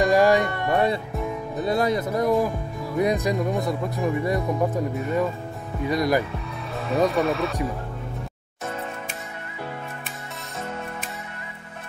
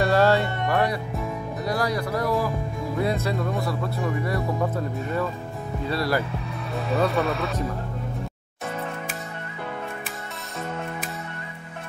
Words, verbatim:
Dale like, bye. Dale like, hasta luego. Cuídense, nos vemos en el próximo video. Compartan el video y denle like. Nos vemos para la próxima.